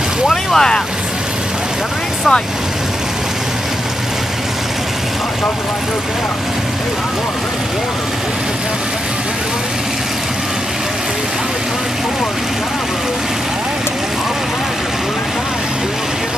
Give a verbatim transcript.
twenty laps. It's gonna be exciting. I'm talking like no doubt. Hey, I want to run water. Down the back straightaway. And how we turn forward, Gyro. All right, man. All right, we're in time.